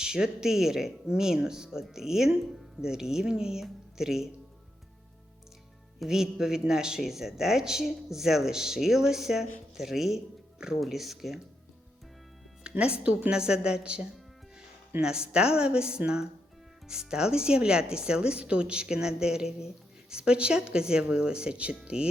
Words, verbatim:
чотири мінус один дорівнює три. Відповідь нашої задачі: залишилося три проліски. Наступна задача. Настала весна. Стали з'являтися листочки на дереві. Спочатку з'явилося чотири